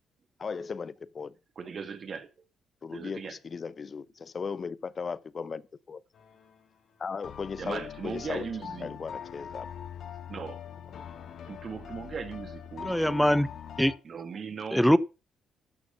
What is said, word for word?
Hawajasema ni peponi. Kwenye gazeti gani? Turudie kusikiliza vizuri. Sasa wewe umelipata wapi kwamba ni peponi? Ah, kwenye sauti, kwenye sauti alikuwa anacheza hapo. No. Tumeongea juzi kuhusu. No, yeah, man. It, no, me no. It look